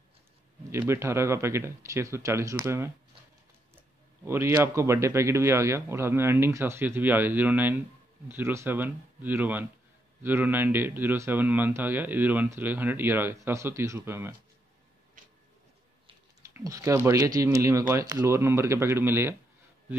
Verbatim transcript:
ये भी अठारह का पैकेट है छः सौ चालीस रुपये में। और ये आपको बर्थडे पैकेट भी आ गया और साथ में एंडिंग सास्कियस भी आ गया zero nine zero seven zero one zero nine date zero seven month आ गया, जीरो वन से लेकर हंड्रेड ईयर आ गया सात सौ तीस रुपये में। उसके बाद बढ़िया चीज़ मिली मेरे को, लोअर नंबर के पैकेट मिलेगा